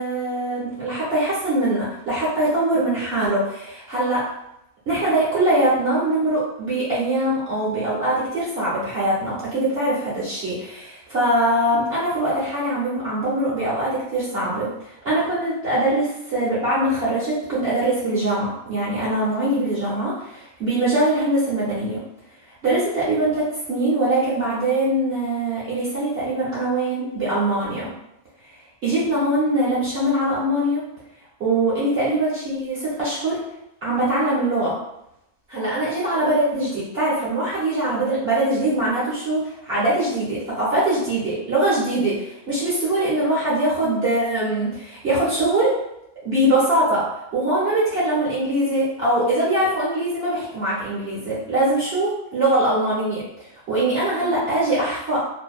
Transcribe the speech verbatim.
لحتى يحسن منا، لحتى يطور من حاله. هلا نحن كلياتنا بنمرق بايام او باوقات كتير صعبه بحياتنا، واكيد بتعرف هذا الشيء. فانا في الوقت الحالي عم عم بمرق باوقات كتير صعبه. انا كنت ادرس بعد ما تخرجت، كنت ادرس بالجامعه، يعني انا معيده بالجامعه بمجال الهندسه المدنيه. درست تقريبا ثلاث سنين، ولكن بعدين الي سنه تقريبا انا وين بالمانيا. اجيت لهون لمشان على المانيا، والي تقريبا شي ست اشهر عم بتعلم اللغه. هلا انا اجيت على بلد جديد، بتعرف لما الواحد يجي على بلد جديد معناته شو؟ عادات جديده، ثقافات جديده، لغه جديده، مش بالسهوله انه الواحد ياخد ياخد شغل ببساطه. وهون ما بيتكلموا الانجليزي، او اذا بيعرفوا انجليزي ما بيحكوا معك انجليزي، لازم شو؟ اللغه الالمانيه. واني انا هلا اجي احفظ